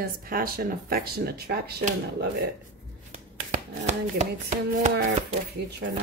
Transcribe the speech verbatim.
Is passion, affection, attraction. I love it. And give me two more for future.